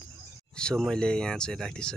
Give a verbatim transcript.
So मैले यहाँ चाहिँ राखिदिइसकेँ।